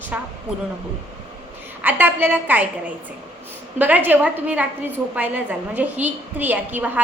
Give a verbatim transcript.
इच्छा पूर्ण होईल. आता आपल्याला काय करायचं आहे बघा, जेव्हा तुम्ही रात्री झोपायला जाल म्हणजे ही क्रिया किंवा हा